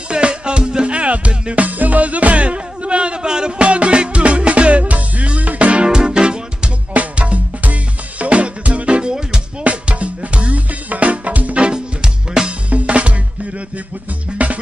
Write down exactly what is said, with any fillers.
Say up the avenue, there was a man surrounded by the four Greek crew. He said, here we go, one, come on. He George is having a royal ball. If you can rap on such friends, you might get a tape with the sweet.